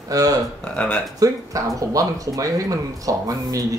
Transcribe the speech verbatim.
เออนั่นแหละซึ่งถามผมว่ามันคุ้มไหมเฮ้ยมันของมันมี